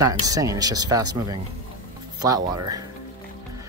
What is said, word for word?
not insane, it's just fast moving flat water.